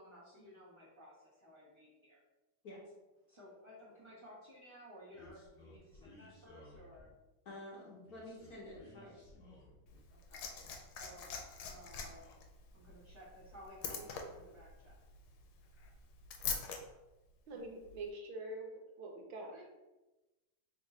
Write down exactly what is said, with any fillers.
enough so you know my process, how I read here. Yes. So uh, can I talk to you now, or you're yes, you need to send that first, uh, or? Uh, let me send it first. Okay. So, uh, I'm going to check the Holly in the back check. Let me make sure what we got.